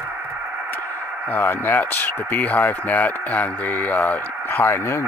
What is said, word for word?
uh, nets, the beehive net and the uh, high noon